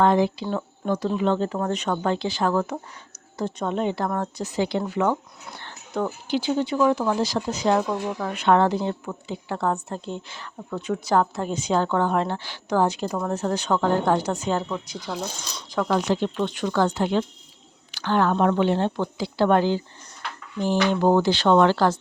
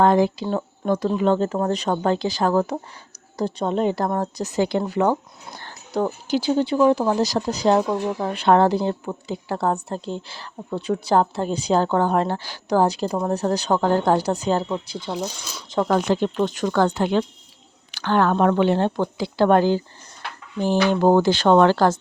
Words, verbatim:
আর একটি নতুন ব্লগে তোমাদের সবাইকে স্বাগত। তো চলো, এটা আমার হচ্ছে সেকেন্ড ব্লগ। তো কিছু কিছু করে তোমাদের সাথে শেয়ার করব, কারণ সারাদিনের প্রত্যেকটা কাজ থাকে আর প্রচুর চাপ থাকে, শেয়ার করা হয় না। তো আজকে তোমাদের সাথে সকালের কাজটা শেয়ার করছি। চলো, সকাল থেকে প্রচুর কাজ থাকে, আর আমার বলে নয়, প্রত্যেকটা বাড়ির মেয়ে বউদের সবার কাজ